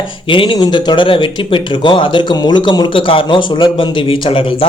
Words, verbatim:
எனினும் இந்த தொடரை வெற்றி பெற்றிருக்கோம். அதற்கு முழுக்க முழுக்க காரணம் சுழற்பந்து வீச்சாளர்கள் தான்.